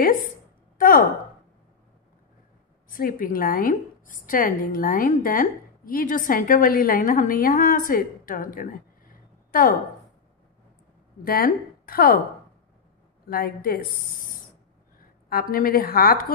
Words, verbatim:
is the. Sleeping line, standing line, then ये जो centre वाली लाइन है हमने यहाँ से टर्न करना है. त, then थ, like this. आपने मेरे हाथ को